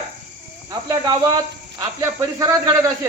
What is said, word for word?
आपल्या गावात आपल्या परिसरात घडत असेल